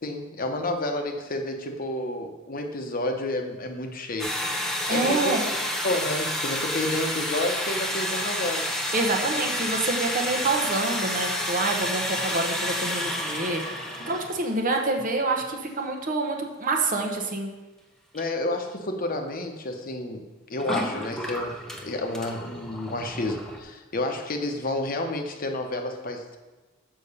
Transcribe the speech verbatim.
Sim, é uma novela ali que você vê, tipo, um episódio e é é muito cheio. É muito empolgante, se você perder um episódio, você já perdeu a novela. Exatamente, e você vê até meio pausando, né, tipo: "Ai, vou ver uma série agora pra poder terminar de ver". Então, tipo assim, de ver na T V eu acho que fica muito muito maçante, assim. É, eu acho que futuramente, assim, eu acho, né, isso é é uma um achismo. Eu acho que eles vão realmente ter novelas para